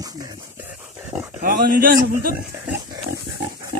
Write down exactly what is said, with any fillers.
Hawakan nyo dyan sa buntot.